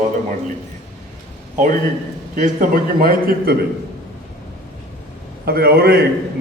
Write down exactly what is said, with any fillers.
ವಾದ ಮಾಡಲಿಕ್ಕೆ ಅವರಿಗೆ ಕೇಸ್ನ ಬಗ್ಗೆ ಮಾಹಿತಿ ಇರ್ತದೆ, ಆದರೆ ಅವರೇ